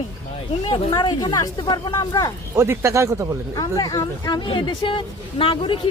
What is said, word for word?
উনি আপনারা এখানে আসতে পারবো না আমরা? অধিক টাকার কথা বলেন। আমি এদেশে নাগরিক